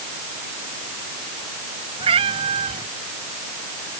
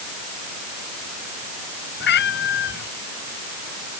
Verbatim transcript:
(no speech)